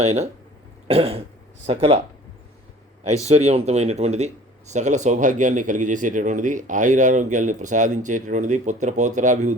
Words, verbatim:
ఆయన సకల ఐశ్వర్యవంతమైనటువంటిది, సకల సౌభాగ్యాన్ని కలిగజేసేటటువంటిది, ఆయురారోగ్యాల్ని ప్రసాదించేటటువంటిది, పుత్ర పౌత్రాభివృద్ధి